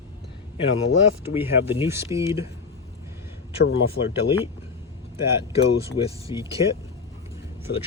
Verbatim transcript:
And on the left, we have the New Speed Turbo Muffler Delete that goes with the kit for the